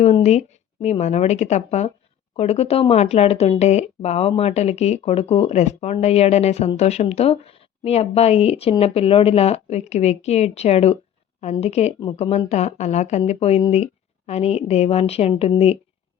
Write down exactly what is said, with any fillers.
ఉంది మీ మనవడికి తప్ప. కొడుకుతో మాట్లాడుతుంటే బావ మాటలకి కొడుకు రెస్పాండ్ అయ్యాడనే సంతోషంతో మీ అబ్బాయి చిన్న పిల్లోడిలా వెక్కి వెక్కి ఏడ్చాడు. అందుకే ముఖమంతా అలా కందిపోయింది అని దేవాన్షి అంటుంది.